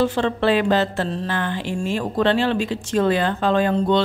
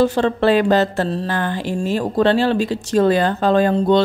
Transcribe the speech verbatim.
silver play button. Nah, ini ukurannya lebih kecil ya. Kalau yang gold